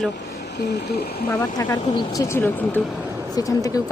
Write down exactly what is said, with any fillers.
কিন্তু বাবার থাকার খুব ইচ্ছে ছিল, কিন্তু সেখান থেকেও